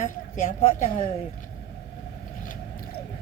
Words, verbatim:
เสียงเพราะจังเลย